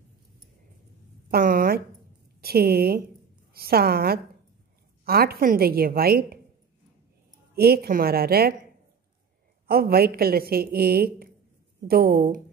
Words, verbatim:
पाँच, छः, सात, आठ फंदे ये वाइट, एक हमारा रेड। अब वाइट कलर से एक, दो,